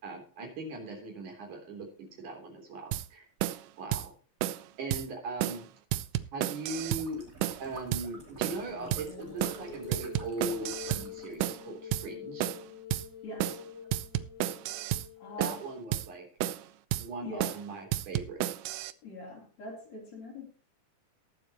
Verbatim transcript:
uh, I think I'm definitely going to have a look into that one as well. Wow. And um, have you, um, do you know, uh, this, this is like a really old series called Fringe. Yeah. Uh, that one was like one yeah. of my favorites. Yeah, that's, it's another